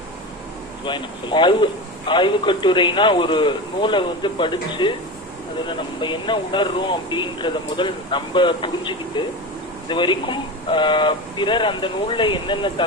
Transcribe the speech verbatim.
ஆய்வு ஆய்வு கட்டுரைனா ஒரு நூலை வந்து படிச்சு அதுல நம்ம என்ன உணர்றோம் அப்படின்றத முதல் நம்ம புரிஞ்சுக்கிட்டு இது வரைக்கும் பிறர் அந்த நூல்ல என்னென்ன